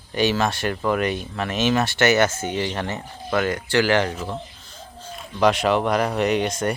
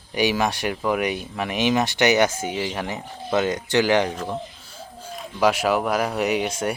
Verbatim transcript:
এই মাসের পরেই, মানে এই মাসটাই আছি ওইখানে, পরে চলে আসবো। বাসাও ভাড়া হয়ে গেছে।